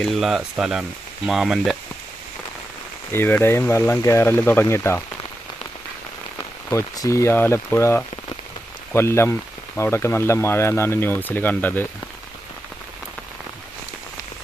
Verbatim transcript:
ഉള്ള സ്ഥലമാണ് മാമൻ്റെ. ഇവിടെയും വെള്ളം കയറൽ തുടങ്ങിയിട്ടാ. കൊച്ചി, ആലപ്പുഴ, കൊല്ലം അവിടെയൊക്കെ നല്ല മഴ എന്നാണ് ന്യൂസിൽ കണ്ടത്.